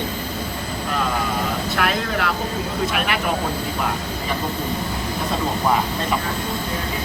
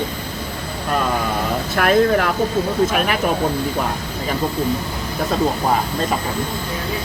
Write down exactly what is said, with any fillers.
ใช้เวลาควบคุมก็คือใช้หน้าจอบนดีกว่าในการควบคุมจะสะดวกกว่าไม่สับสน